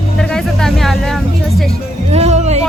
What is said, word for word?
तर काय आता आम्ही आलोय आमच्या स्टेशन